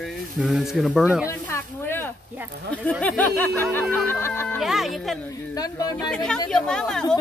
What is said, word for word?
And it's going to burn up. Yeah. Yeah, you can, you can help your mama.